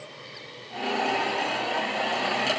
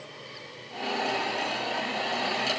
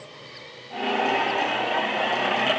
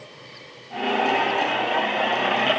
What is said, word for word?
(no speech)